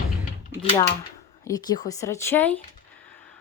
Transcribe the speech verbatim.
для якихось речей.